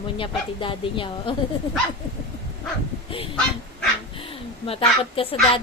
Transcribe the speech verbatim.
mo niya pati daddy niya. Oh. Matakot ka sa daddy.